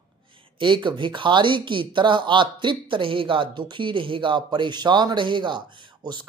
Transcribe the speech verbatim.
एक भिखारी की तरह अतृप्त रहेगा, दुखी रहेगा, परेशान रहेगा, उसका